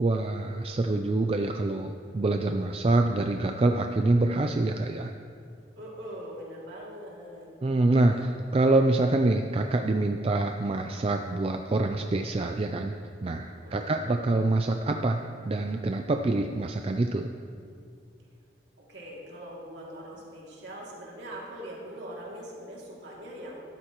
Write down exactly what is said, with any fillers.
Wah, seru juga ya kalau belajar masak dari gagal akhirnya berhasil ya, Kak, ya. Mmm, nah, kalau misalkan nih Kakak diminta masak buat orang spesial ya kan. Nah, Kakak bakal masak apa dan kenapa pilih masakan itu? Oke, kalau buat orang spesial sebenarnya aku lihat dulu orangnya sebenarnya sukanya yang